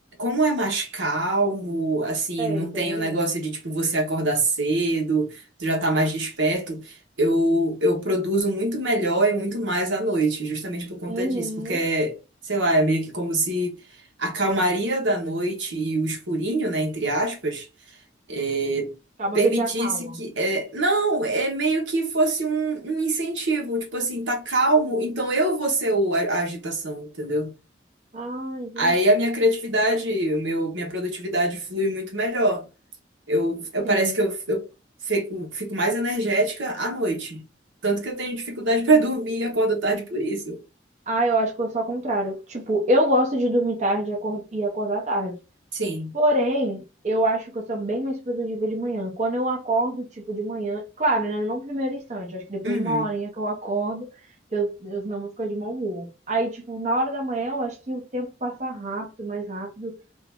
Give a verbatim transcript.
Como é mais calmo, assim, Sei, não tem o sei. negócio de, tipo, você acordar cedo, tu já tá mais desperto, eu, eu produzo muito melhor e muito mais à noite, justamente por conta disso, porque, Uhum. é, sei lá, é meio que como se a calmaria da noite e o escurinho, né, entre aspas, é, Pra você ter a permitisse calma. que. É, não, é meio que fosse um, um incentivo, tipo assim, tá calmo, então eu vou ser o, a a agitação, entendeu? Ah, Aí a entendi. minha criatividade, o meu, minha produtividade flui muito melhor. Eu, eu parece que Sim. eu, eu fico, fico mais energética à noite. Tanto que eu tenho dificuldade para dormir e acordo tarde por isso. Ah, eu acho que eu sou ao contrário. Tipo, eu gosto de dormir tarde e acor- e acordar tarde. Sim. Porém, eu acho que eu sou bem mais produtiva de manhã. Quando eu acordo, tipo, de manhã, claro, né? Não no primeiro instante, acho que depois de uma Uhum. horinha que eu acordo, eu, eu não vou ficar de mau humor. Aí, tipo, na hora da manhã, eu acho que o tempo passa rápido, mais rápido.